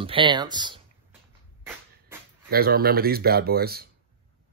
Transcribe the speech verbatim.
Pants. You guys all remember these bad boys?